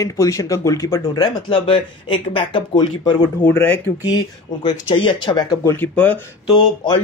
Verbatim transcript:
Position का goalkeeper ढूंढ रहा है, मतलब एक बैकअप गोलकीपर वो ढूंढ रहा है क्योंकि उनको एक चाहिए अच्छा बैकअप गोलकीपर। तो